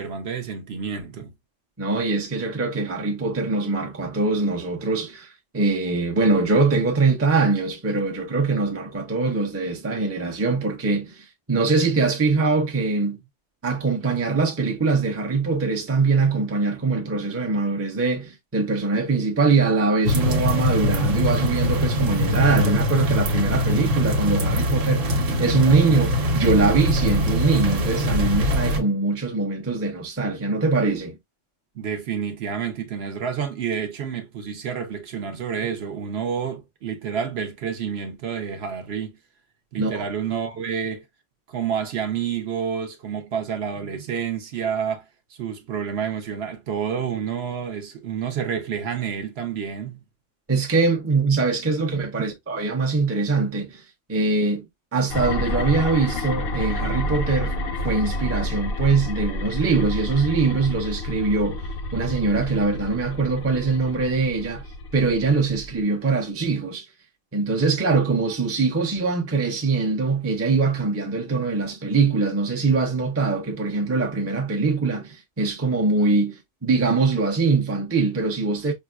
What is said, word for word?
Hermano de sentimiento. No, y es que yo creo que Harry Potter nos marcó a todos nosotros. Eh, bueno, yo tengo treinta años, pero yo creo que nos marcó a todos los de esta generación, porque no sé si te has fijado que acompañar las películas de Harry Potter es también acompañar como el proceso de madurez de, del personaje principal y a la vez uno va madurando y va subiendo pues como en esa edad. Yo me acuerdo que la primera película, cuando Harry Potter es un niño, yo la vi siendo un niño, entonces también me trae como muchos momentos de nostalgia, ¿no te parece? Definitivamente, y tenés razón, y de hecho me pusiste a reflexionar sobre eso. Uno literal ve el crecimiento de Harry, No, literal uno ve cómo hace amigos, cómo pasa la adolescencia, sus problemas emocionales, todo uno es, uno se refleja en él también. es que, mm, ¿sabes qué es lo que me parece todavía más interesante? Eh, hasta donde yo había visto, eh, Harry Potter fue inspiración pues de unos libros y esos libros los escribió una señora que la verdad no me acuerdo cuál es el nombre de ella, pero ella los escribió para sus hijos. Entonces, claro, como sus hijos iban creciendo, ella iba cambiando el tono de las películas. No sé si lo has notado, que por ejemplo la primera película es como muy, digámoslo así, infantil, pero si vos te